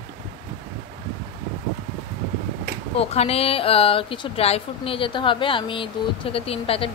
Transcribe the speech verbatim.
ওখানে কিছু dry fruit নিয়ে যেতে হবে। আমি দুই থেকে তিন প্যাকেট